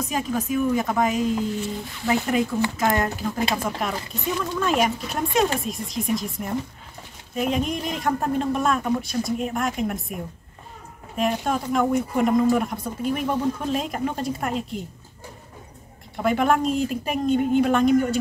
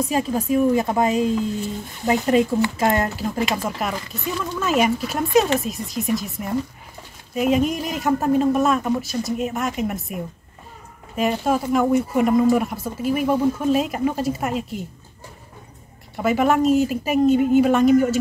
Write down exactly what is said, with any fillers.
Siya kibasiu ya kabai bai tray kum ka kinong tray kam sorkar kisiu man umnayan ki klamsil ro sis hisin hisnem te yang ini ni kam tam minong bala kamut chamching e ba kan man siu te to to ngawi khon dam nung no khap sok tingi wi babun khon le ka no ka jing ta ya ki kabai balangi ting teng ngi balangi yo